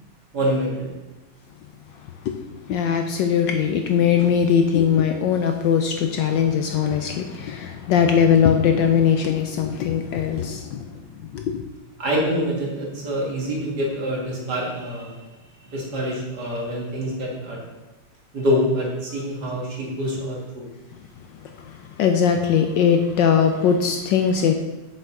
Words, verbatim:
Yeah, absolutely. It made me rethink my own approach to challenges, honestly. That level of determination is something else. I can imagine it's uh, easy to get uh, discar- uh, discouraged uh, when things get hard, though, but seeing how she pushed her through. Exactly. It uh, puts things in